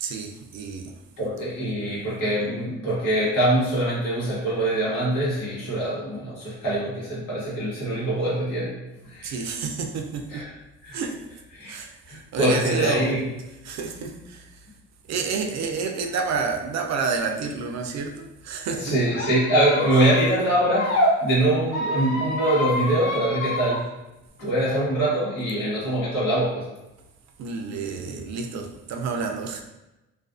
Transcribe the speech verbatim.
Sí, y Porque, y porque, porque Cam solamente usa el polvo de diamantes y Shura, bueno, su Excalibur, que es el- parece que es el único poder que tiene. sí. Oye, Porque de pero ahí, eh, eh, eh, eh, da para, da para debatirlo, ¿no es cierto? sí, sí. A ver, me voy a mirar ahora de nuevo un- un- uno de los videos para ver qué tal. Te voy a dejar un rato y en otro momento hablamos, pues. Le- listo, estamos hablando.